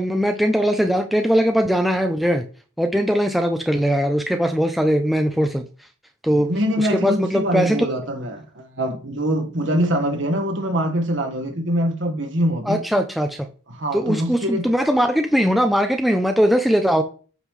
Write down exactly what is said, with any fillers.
मैं टेंट वाला से जा टेंट वाले के पास जाना है मुझे, और टेंट वाला ही सारा कुछ कर लेगा यार, उसके पास बहुत सारे मैन फोर्स है, तो नहीं नहीं, मैं उसके पास अभी उसके मतलब बारे पैसे में तो। बोल रहा था मैं। अब जो पूजा की सामग्री है ना, वो तुम्हें मार्केट से लानी होगी, क्योंकि मैं अभी थोड़ा बिजी हूँ अभी। अच्छा अच्छा अच्छा। तो हाँ, तो उसको उसके उस, लिए। तो मैं तो मार्केट में ही हूँ ना, मार्केट में ही हूँ, मैं तो इधर से लेता हूँ।